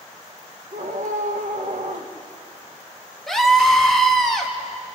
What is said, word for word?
(no speech)